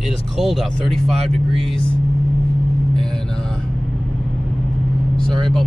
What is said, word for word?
It is cold out, thirty-five degrees, and uh, sorry about